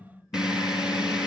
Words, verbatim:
(no speech)